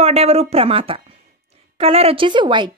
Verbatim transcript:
వాడెవరు ప్రమాత. Colour వచ్చేసి white.